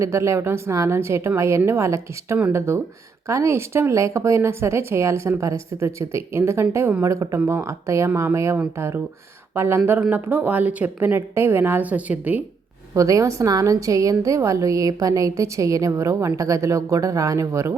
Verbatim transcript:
నిద్ర లేవడం, స్నానం చేయటం అవన్నీ వాళ్ళకి ఇష్టం ఉండదు. కానీ ఇష్టం లేకపోయినా సరే చేయాల్సిన పరిస్థితి వచ్చింది. ఎందుకంటే ఉమ్మడి కుటుంబం, అత్తయ్య మామయ్య ఉంటారు. వాళ్ళందరూ ఉన్నప్పుడు వాళ్ళు చెప్పినట్టే వినాల్సి వచ్చింది. ఉదయం స్నానం చేయంది వాళ్ళు ఏ పని అయితే చేయనివ్వరు, వంటగదిలోకి కూడా రానివ్వరు.